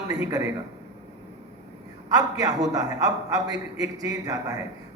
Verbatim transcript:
नहीं करेगा। अब क्या होता है, अब अब एक एक चेंज आता है।